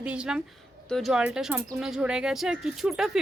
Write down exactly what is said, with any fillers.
দিয়েছিলাম, তো জলটা সম্পূর্ণ ঝরে গেছে আর কিছুটা